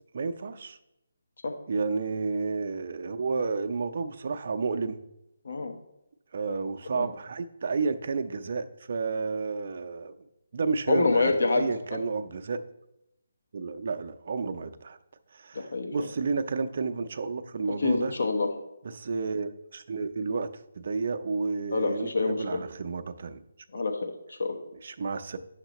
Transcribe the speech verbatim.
ما ينفعش. صح. يعني هو الموضوع بصراحة مؤلم اه. آه، وصعب اه. حتى أيا كان الجزاء، ف ده مش عمره هيرضي ما يرضي حد أيا حد كان حق. نوع الجزاء. لا لا لا، عمره ما يرضي حد. ده حقيقي بص، فعلا. لينا كلام تاني إن شاء الله في الموضوع اكيد ان شاء ده، الله. بس آه، عشان الوقت ضيق، لا لا، مفيش اي ونتقابل على مشكله. خير مرة تانية إن شاء على الله. خير ان شاء الله. ماشي، مع السلامة.